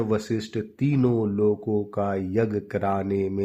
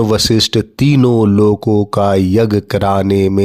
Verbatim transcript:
वशिष्ठ तीनों लोकों का यज्ञ कराने में